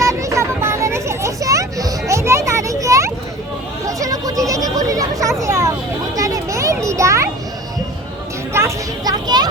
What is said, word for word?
সব বাংলাদেশে এসে এইটাই তাদেরকে হচ্ছিল কোটি থেকে কোটি টাকা সাথে ভুটানের মেইন লিডার তাকে